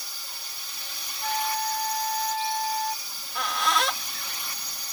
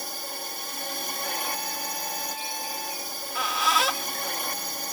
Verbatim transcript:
(no speech)